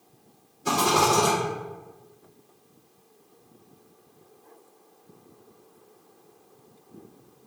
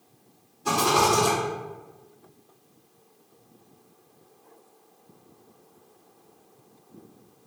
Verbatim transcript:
(no speech)